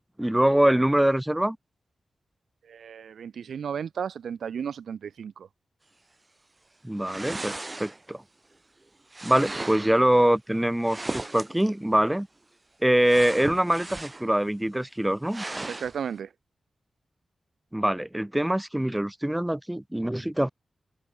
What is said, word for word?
¿Y luego el número de reserva? Eh, veintiséis noventa setenta y uno setenta y cinco. Vale, perfecto. Vale, pues ya lo tenemos justo aquí, vale. Eh, era una maleta facturada de veintitrés kilos, ¿no? Exactamente. Vale, el tema es que, mira, lo estoy mirando aquí y no soy capaz